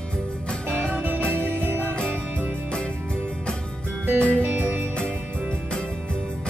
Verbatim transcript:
Thank you.